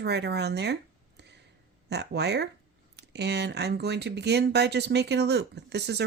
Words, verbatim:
right around there, that wire, and I'm going to begin by just making a loop. This is a